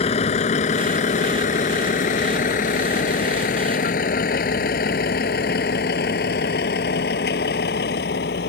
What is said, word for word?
(no speech)